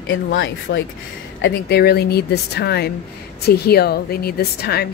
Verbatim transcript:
in life. Like, I think they really need this time to heal. They need this time